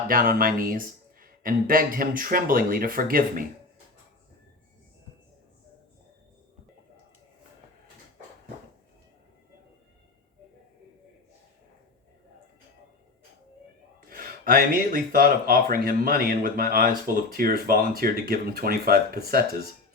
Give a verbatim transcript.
down on my knees and begged him tremblingly to forgive me. I immediately thought of offering him money and with my eyes full of tears volunteered to give him twenty-five pesetas.